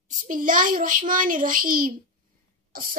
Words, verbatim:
बिस्मिल्लाहिर्रहमानिर्रहीम।